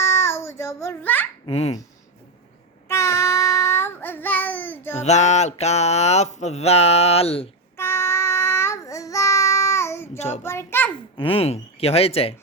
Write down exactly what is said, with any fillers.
জবর বা হুম কাফ জাল জবর জাল কাফ জাল কাফ জাল জবর কাজ হুম কি হয়েছে